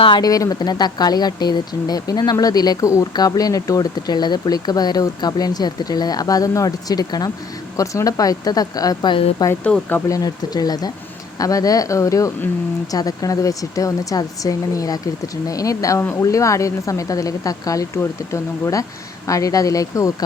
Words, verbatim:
ആടി വരുമ്പോൾ തന്നെ തക്കാളി കട്ട് ചെയ്തിട്ടുണ്ട്. പിന്നെ നമ്മൾ ഇതിലേക്ക് ഊർക്കാപ്പുളിയാണ് ഇട്ട് കൊടുത്തിട്ടുള്ളത്. പുളിക്ക് പകരം ഊർക്കാപ്പുളിയാണ് ചേർത്തിട്ടുള്ളത്. അപ്പോൾ അതൊന്ന് ഉടച്ചെടുക്കണം. കുറച്ചും കൂടെ പഴുത്ത തക്ക പഴുത്ത ഊർക്കാപ്പുളിയാണ് എടുത്തിട്ടുള്ളത്. അപ്പോൾ അത് ഒരു ചതക്കണത് വെച്ചിട്ട് ഒന്ന് ചതച്ച് അതിൻ്റെ നീരാക്കി എടുത്തിട്ടുണ്ട്. ഇനി ഉള്ളി വാടി വരുന്ന സമയത്ത് അതിലേക്ക് തക്കാളി ഇട്ട് കൊടുത്തിട്ട് ഒന്നും കൂടെ വാടിയിട്ട് അതിലേക്ക് ഊർക്ക